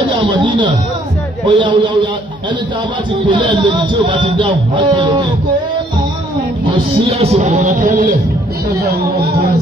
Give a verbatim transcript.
Ẹni àmọ̀dínà oya oya oya ẹni tá a bá ti pè lẹ́ẹ̀mejì tí o bá ti dáhùn wá pè lómi. Kò sí àsìkò kankan lẹ̀.